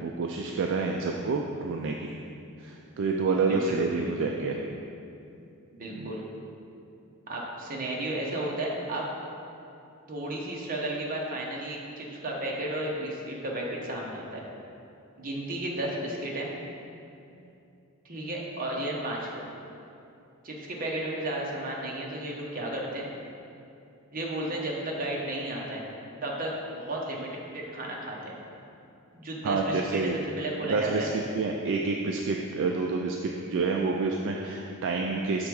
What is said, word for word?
वो कोशिश कर रहा है इन सबको ढूँढने की। तो ये दो अलग-अलग बिल्कुल बिल्कुल। सिनेरियो हो जाएँगे। बिल्कुल। आप सिनेरियो ऐसा होता है, आप थोड़ी सी स्ट्रगल के बाद फाइनली एक चिप्स का पैकेट और एक बिस्किट का पैकेट सामने आता है। गिनती के दस बिस्किट हैं, ठीक है, और ये है पांच लोग। चिप्स के पैकेट में भी ज्यादा सामान नहीं है, तो ये लोग क्या करते हैं, ये बोलते हैं जब तक गाइड नहीं आता है तब तक बहुत लिमिटेड खाना खाते हैं। जो दस हाँ, जैसे बिस्किट है सबसे पहले खोला दस जाता है। बिस्किट भी हैं, एक-एक बिस्किट अ, दो दो बिस्किट जो है वो भी उसमें टाइम के